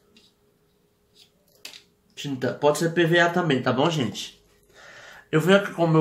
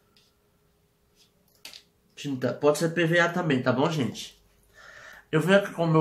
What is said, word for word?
Tinta, pode ser P V A também, tá bom, gente? Eu venho aqui com o meu